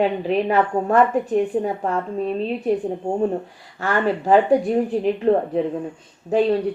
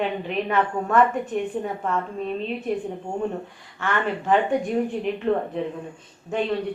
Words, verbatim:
తండ్రి, నా కుమార్తె చేసిన పాపం ఏమీ చేసిన పోమును ఆమె భర్త జీవించినట్లు జరుగును. దైవం